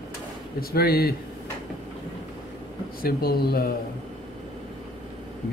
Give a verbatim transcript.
It's very simple uh,